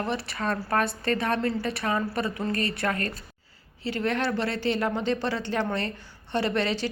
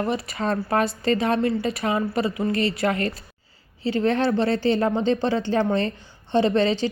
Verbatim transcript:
वर छान पाच ते दहा मिनटं छान परतून घ्यायचे आहेत. हिरवे हरभरे तेलामध्ये परतल्यामुळे हरभऱ्याची